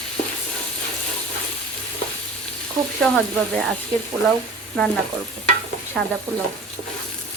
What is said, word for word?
খুব সহজভাবে আজকের পোলাও রান্না করব, সাদা পোলাও।